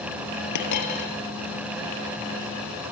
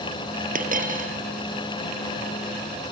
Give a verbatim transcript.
(no speech)